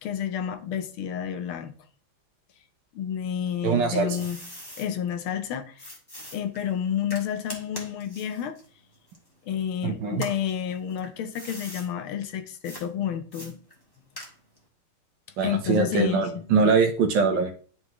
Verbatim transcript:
que se llama Vestida de Blanco. Es De, una de salsa. un, es una salsa, eh, pero una salsa muy, muy vieja, eh, Ujú. de una orquesta que se llama el Sexteto Juventud. Bueno, Entonces fíjate, sí, no, no la había escuchado, la vi.